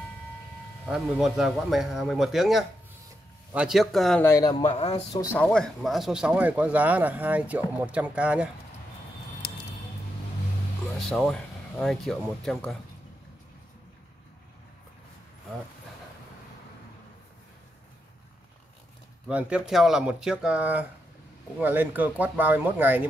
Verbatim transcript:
À, mười một giờ quá mười một tiếng nhá. Và chiếc này là mã số sáu này, mã số sáu này có giá là hai triệu một trăm k nhá. Mã sáu này, hai triệu một trăm k. Đó. Vâng, tiếp theo là một chiếc uh, cũng là lên cơ quát ba mươi mốt ngày nhưng